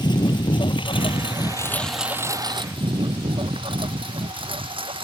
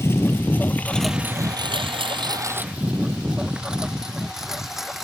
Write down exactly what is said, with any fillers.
(no speech)